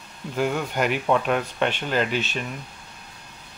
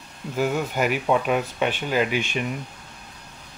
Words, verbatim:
This is Harry Potter Special Edition